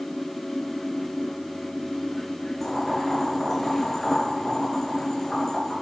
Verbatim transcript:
(no speech)